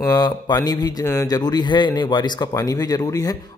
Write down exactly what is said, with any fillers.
पानी भी ज़रूरी है, इन्हें बारिश का पानी भी ज़रूरी है